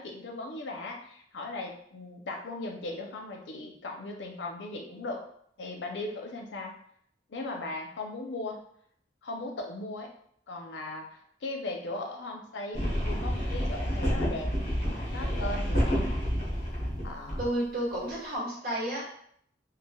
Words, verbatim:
chị tư vấn với bà, hỏi là ừ, đặt luôn giùm chị được không, rồi chị cộng vô tiền phòng cho chị cũng được. Thì bà deal thử xem sao, nếu mà bà không muốn mua, không muốn tự mua ấy. Còn à, cái về chỗ ở homestay á, thì có một cái chỗ này rất là đẹp, nó tên gì ta? Ờ, tôi tôi cũng thích homestay á.